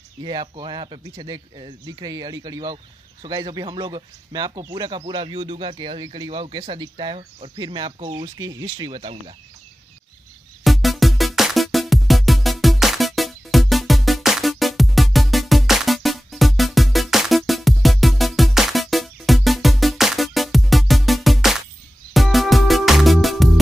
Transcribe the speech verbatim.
ये आपको यहाँ पे पीछे देख दिख रही है अलीकड़ी वाव। सो गाइस अभी हम लोग मैं आपको पूरा का पूरा व्यू दूंगा कि अलीकड़ी वाव कैसा दिखता है और फिर मैं आपको उसकी हिस्ट्री बताऊंगा।